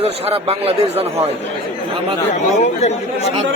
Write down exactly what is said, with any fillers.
সারা বাংলাদেশ যেন হয় আমাদের